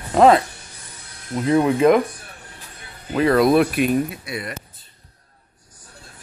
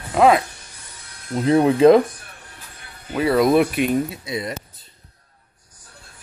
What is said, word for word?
Alright, well here we go. We are looking at